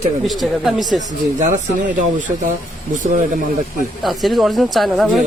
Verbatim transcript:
বিশ টাকা মিসেস জি যারা চিনে এটা অবশ্যই তারা বুঝতে পারবে এটা মালটা কি অরিজিনাল চায়না না